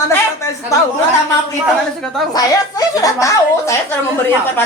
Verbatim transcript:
Anda eh, tahu. Saya saya sudah tahu. Saya sudah memberi informasi.